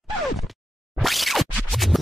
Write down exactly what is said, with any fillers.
(no speech)